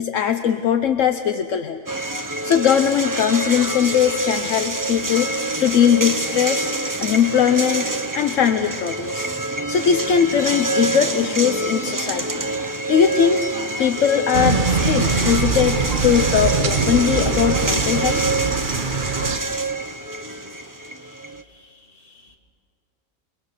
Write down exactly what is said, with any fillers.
is as important as physical health. So, government counseling centers can help people to deal with stress, unemployment, and family problems. So, this can prevent bigger issues in society. Do you think people are still hesitant to talk openly about mental health?